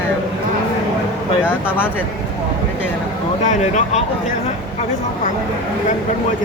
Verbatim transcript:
แล้วตอนบ้านเสร็จไม่เจอกันนะได้เลยเนาะโอเคฮะเอาแค่สองฝั่งเป็นมวย